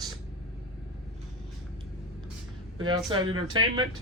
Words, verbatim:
With Outside Entertainment,